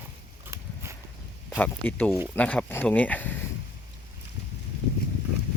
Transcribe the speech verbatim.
ผักอีตูนะครับตรงนี้